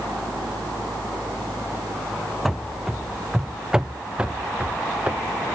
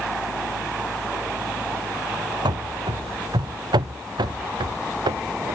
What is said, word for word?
(no speech)